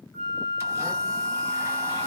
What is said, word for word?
(no speech)